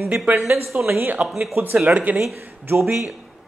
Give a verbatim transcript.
independence तो नहीं, अपनी खुद से लड़के नहीं, जो भी